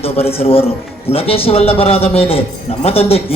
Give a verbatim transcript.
ಬರೆಸಿರುವರು ಪುಲಕೇಶಿ ವಲ್ಲಭರಾದ ಮೇಲೆ ನಮ್ಮ ತಂದೆ